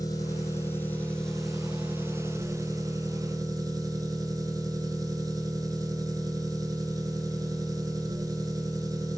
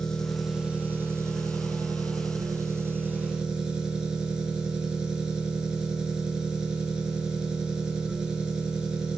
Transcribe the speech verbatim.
(no speech)